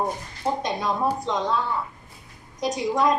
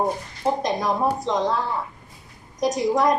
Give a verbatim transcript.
พบแต่ normal flora จะถือว่า